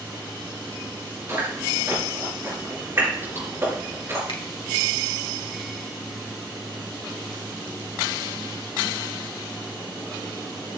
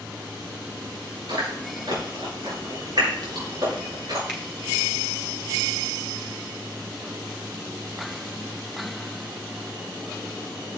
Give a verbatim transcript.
(no speech)